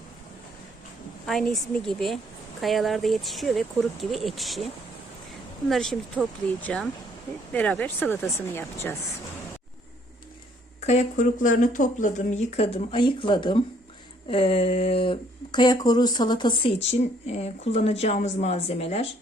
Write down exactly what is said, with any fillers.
Aynı ismi gibi kayalarda yetişiyor ve kuruk gibi ekşi. Bunları şimdi toplayacağım. Beraber salatasını yapacağız. Kaya kuruklarını topladım, yıkadım, ayıkladım. Ee, kaya koruğu salatası için e, kullanacağımız malzemeler: